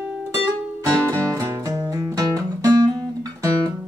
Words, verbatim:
(no speech)